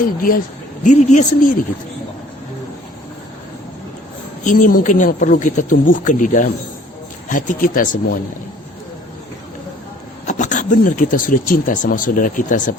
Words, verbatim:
Dia diri dia sendiri gitu. Ini mungkin yang perlu kita tumbuhkan di dalam hati kita semuanya. Apakah benar kita sudah cinta sama saudara kita seperti